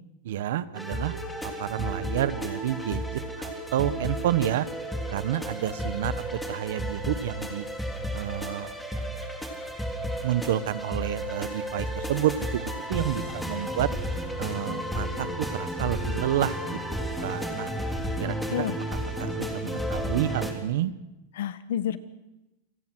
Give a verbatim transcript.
ya adalah paparan layar dari gadget atau handphone ya, karena ada sinar atau cahaya biru yang dimunculkan oleh uh, device tersebut. Itu, itu yang bisa membuat uh, mata tuh terasa lebih lelah gitu. Karena kira-kira apakah kita bisa mengetahui hal ini? Jujur